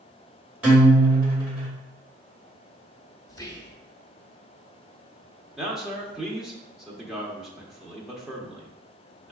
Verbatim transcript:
Now, sir, please, said the guard respectfully but firmly.